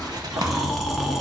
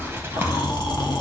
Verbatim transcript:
(no speech)